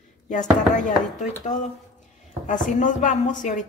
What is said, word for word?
Ya está rayadito y todo. Así nos vamos y ahorita